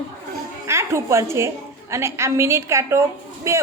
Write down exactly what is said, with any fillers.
આઠ ઉપર છે અને આ મિનિટ કાંટો બે